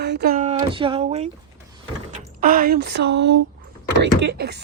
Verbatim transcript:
my gosh, y'all, wait. I am so freaking excited.